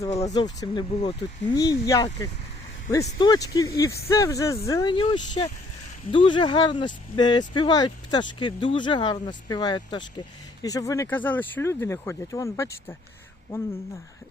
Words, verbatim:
Зовсім не було тут ніяких листочків і все вже зеленюще. Дуже гарно співають пташки, дуже гарно співають пташки. І щоб ви не казали, що люди не ходять, вон, бачите, вон